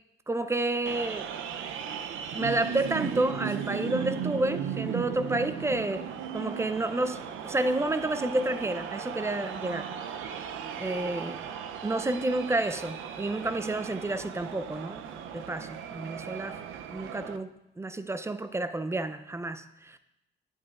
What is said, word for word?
como que me adapté tanto al país donde estuve, siendo de otro país, que como que no, no, o sea, en ningún momento me sentí extranjera, a eso quería llegar. Eh, no sentí nunca eso, y nunca me hicieron sentir así tampoco, ¿no? De paso, en Venezuela nunca tuve una situación porque era colombiana, jamás.